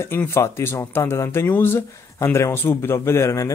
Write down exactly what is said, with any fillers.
Infatti sono tante tante news, andremo subito a vedere nelle